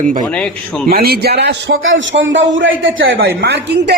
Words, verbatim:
ভাই অনেক সুন্দর, মানে যারা সকাল সন্ধ্যা উড়াইতে চায় ভাই মার্কিংটা